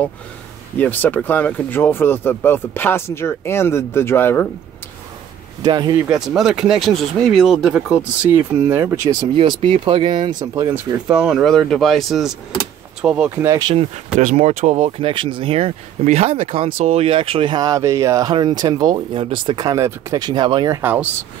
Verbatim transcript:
You have separate climate control for the, the, both the passenger and the, the driver. Down here you've got some other connections, which may be a little difficult to see from there, but you have some U S B plug-ins, some plug-ins for your phone or other devices, twelve volt connection. There's more twelve volt connections in here. And behind the console you actually have a uh, one hundred ten volt, you know, just the kind of connection you have on your house.